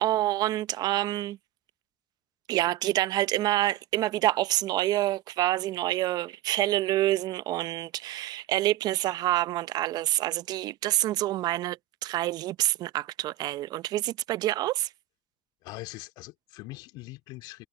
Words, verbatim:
Und, ähm, ja, die dann halt immer immer wieder aufs Neue quasi neue Fälle lösen und Erlebnisse haben und alles. Also die das sind so meine drei Liebsten aktuell. Und wie sieht's bei dir aus? Ja, es ist also für mich Lieblingsschrift